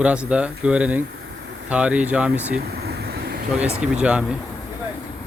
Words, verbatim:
Burası da Göre'nin tarihi camisi. Çok eski bir cami.